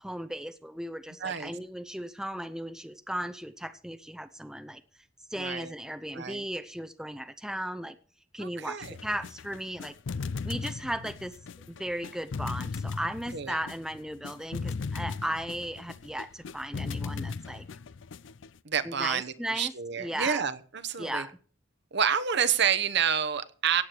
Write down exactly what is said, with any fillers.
home base where we were just right. like, I knew when she was home, I knew when she was gone. She would text me if she had someone like staying right. as an Airbnb, right. if she was going out of town, like, can okay. you watch the cats for me? Like, we just had like this very good bond. So I miss yeah. that in my new building because I, I have yet to find anyone that's like that bond. Nice, nice. Yeah. yeah, absolutely. Yeah. Well, I want to say, you know, I